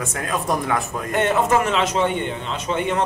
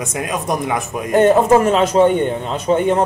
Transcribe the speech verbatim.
بس يعني افضل من العشوائيه. ايه افضل من العشوائيه، يعني عشوائيه ما